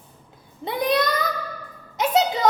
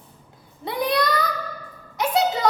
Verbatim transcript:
Malayan, ऐसे